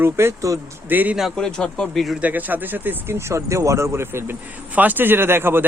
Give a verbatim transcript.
রূপে। তো দেরি না করে ঝটপট ভিডিওটি দেখার সাথে সাথে স্ক্রিনশট দিয়ে অর্ডার করে ফেলবেন। ফার্স্টে যেটা দেখাবো